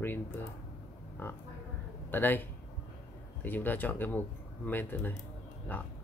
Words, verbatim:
printer. Đó. Tại đây thì chúng ta chọn cái mục main từ này. Đó.